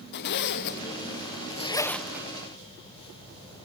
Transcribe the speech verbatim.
(no speech)